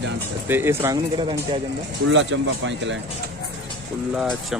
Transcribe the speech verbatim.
ਤੇ ਇਸ ਰੰਗ ਨੂੰ ਕਿਹੜਾ ਰੰਗ ਕਿਹਾ ਜਾਂਦਾ? ਕੁੱਲਾ ਚੰਬਾ ਪੰਜ ਕਲੈਂਟ। ਕੁੱਲਾ ਚੰਬਾ